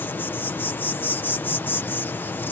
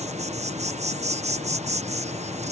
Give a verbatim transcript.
(no speech)